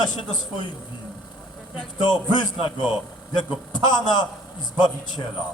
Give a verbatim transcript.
się do swoich win i kto wyzna Go jako Pana i Zbawiciela.